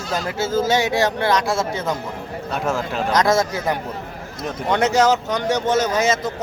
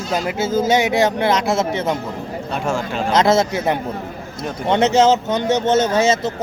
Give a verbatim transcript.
দাম এটা দুলে এটা আপনার আট হাজার টাকা দাম পড়বে। আট হাজার টাকা আট হাজার টাকা দাম পড়বে। অনেকে আবার ফোন দিয়ে বলে ভাই এত